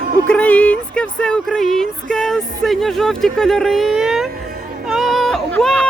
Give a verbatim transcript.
Українське, все українське, синьо-жовті кольори. А, вау!